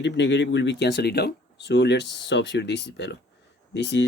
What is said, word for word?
negative negative will be cancelled it out. So let's substitute this value. This is